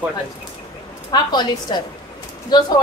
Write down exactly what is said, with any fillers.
हा पॉलिस्टर जो